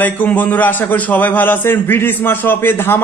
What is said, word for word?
আসসালামু আলাইকুম বন্ধুরা, আশা করি সবাই ভালো আছেন। বিডি স্মার্ট শপে ধামা